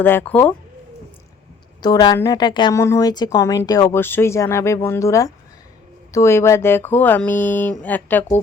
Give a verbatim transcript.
দেখো তো রান্নাটা কেমন হয়েছে কমেন্টে অবশ্যই জানাবে বন্ধুরা। তো এবার দেখো আমি একটা